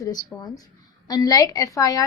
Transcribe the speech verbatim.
response. Unlike F I R